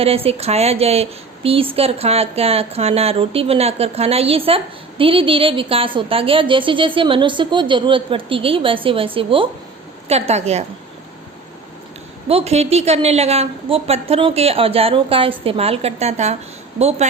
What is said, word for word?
तरह से खाया जाए, पीस कर खा खाना, रोटी बनाकर खाना, ये सब धीरे धीरे विकास होता गया। जैसे जैसे मनुष्य को ज़रूरत पड़ती गई वैसे वैसे वो करता गया। वो खेती करने लगा, वो पत्थरों के औजारों का इस्तेमाल करता था, वो